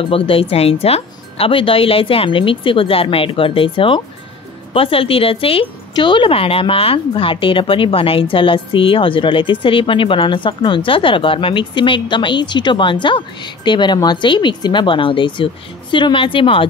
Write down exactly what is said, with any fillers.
लगभग दही चाहिन्छ। अब यो दहीलाई चाहिँ हामीले मिक्सीको जारमा एड गर्दैछौँ। पसलतिर चाहिँ ठुलो भाँडामा घाटेर पनि बनाइन्छ लस्सी। हजुरहरूले त्यसरी पनि बनाउन सक्नुहुन्छ, तर घरमा मिक्सीमा एकदमै छिटो बन्छ, त्यही भएर म चाहिँ मिक्सीमा बनाउँदैछु। सुरुमा चाहिँ म